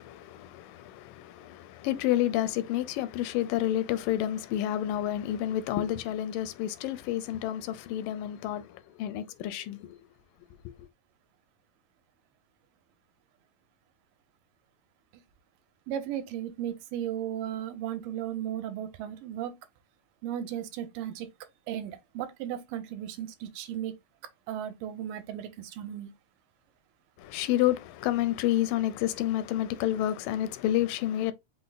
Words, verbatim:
It really does. It makes you appreciate the relative freedoms we have now, and even with all the challenges we still face in terms of freedom and thought and expression. Definitely, it makes you uh, want to learn more about her work, not just a tragic end. What kind of contributions did she make uh, to mathematical astronomy? She wrote commentaries on existing mathematical works, and it's believed she made